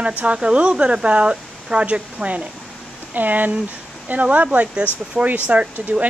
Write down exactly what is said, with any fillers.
I'm going to talk a little bit about project planning. And in a lab like this, before you start to do